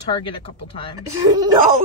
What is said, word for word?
Target a couple times. No.